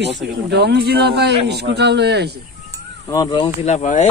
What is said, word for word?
ৰং জিলা পাই স্কুটাৰ লৈ আহিছে। অ ৰং জিলা পাই